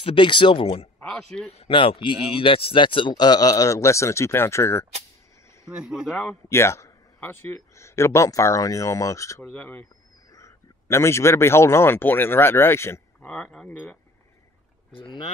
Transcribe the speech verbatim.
the big silver one. I'll shoot. No, you, you, that's that's a, a, a less than a two pound trigger. With that one? Yeah. I'll shoot it. It'll bump fire on you almost. What does that mean? That means you better be holding on and pointing it in the right direction. All right, I can do that. Is it nine?